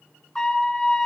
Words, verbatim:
(no speech)